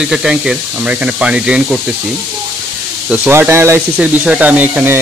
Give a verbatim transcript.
Litre ট্যাঙ্কের আমরা এখানে পানি ড্রেন করতেছি। তো সোয়াট অ্যানালাইসিসের বিষয়টা আমি এখানে